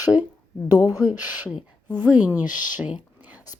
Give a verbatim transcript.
Ши, довгий ши, винісши.